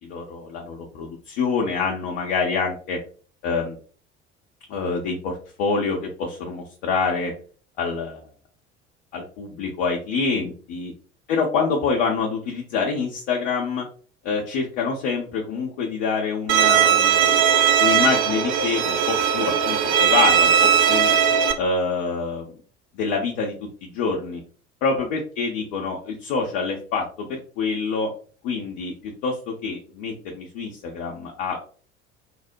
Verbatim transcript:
i loro la loro produzione, hanno magari anche, ehm, uhm, dei portfolio che possono mostrare al al pubblico, ai clienti, però quando poi vanno ad utilizzare Instagram, ehm, cercano sempre comunque di dare un mhmm, un'immagine di sé un po' più appunto privata, un po' più, uhm, della vita di tutti i giorni, proprio perché dicono: "Il social è fatto per quello, quindi piuttosto che mettermi su Instagram a"